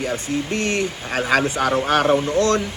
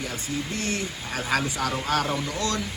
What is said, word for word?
R C B, halos araw-araw noon.